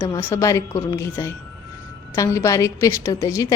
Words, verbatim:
एकदम असं बारीक करून घ्यायचं आहे. चांगली बारीक पेस्ट त्याची